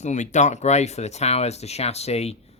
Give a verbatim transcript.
normally dark grey for the towers, the chassis,